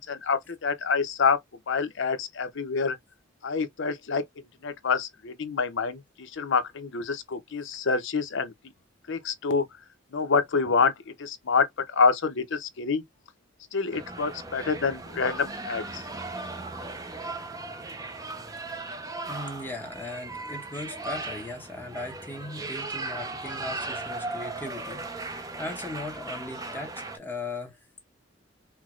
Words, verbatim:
months, and after that, I saw mobile ads everywhere. I felt like internet was reading my mind. Digital marketing uses cookies, searches, and cl- clicks to know what we want. It is smart, but also little scary. Still, it works better than random ads. Mm, yeah, and it works better, yes, and I think digital marketing also shows creativity. Ads are not only text, uh,